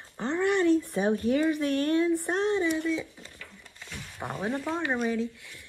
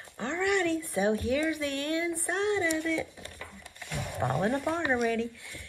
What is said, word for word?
Alrighty, so here's the inside of it. It's falling apart already.